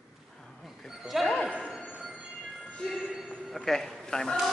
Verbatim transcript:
Okay, cool. Okay, timer.